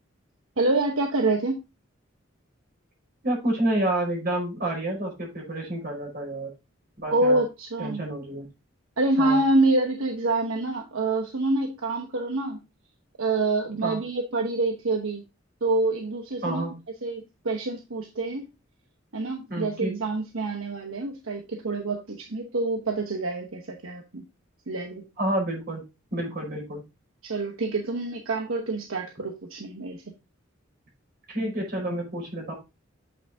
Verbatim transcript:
Hello यार, क्या कर रहे थे? यार कुछ नहीं यार, एग्जाम आ रही है तो उसके प्रिपरेशन कर रहा था यार। बस ओह यार, अच्छा। टेंशन हो रही है। अरे हाँ हाँ। यार, मेरा भी तो एग्जाम है ना। अ, सुनो ना, एक काम करो ना। अ, मैं भी हाँ। ये पढ़ ही रही थी अभी। तो एक दूसरे से हाँ। ना हाँ। ऐसे क्वेश्चंस पूछते हैं, है ना? हम्म, जैसे ठीक। एग्जाम्स में आने वाले हैं उस टाइप के थोड़े बहुत पूछेंगे तो पता चल जाएगा कैसा क्या है अपना लेवल। हाँ हाँ, बिल्कुल बिल्कुल बिल्कुल। चलो ठीक है, तुम एक काम करो, तुम स्टार्ट करो पूछने मेरे से। ठीक है, चलो मैं पूछ लेता हूँ।